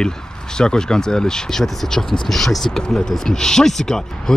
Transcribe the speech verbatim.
Ich sag euch ganz ehrlich, ich werde das jetzt schaffen, ist mir scheißegal, Alter, ist mir scheißegal.